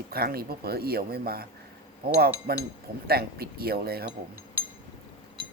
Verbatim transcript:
ครั้งนี้เพราะเผลอเอี่ยวไม่มาเพราะว่ามันผมแต่งปิดเอี่ยวเลยครับผม